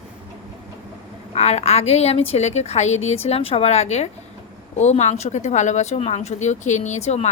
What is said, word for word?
আর আগেই আমি ছেলেকে খাইয়ে দিয়েছিলাম সবার আগে। ও মাংস খেতে ভালোবাসে, ও মাংস দিয়েও খেয়ে নিয়েছে। ও